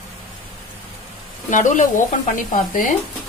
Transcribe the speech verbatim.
நடுவுல ஓபன் பண்ணி பார்த்து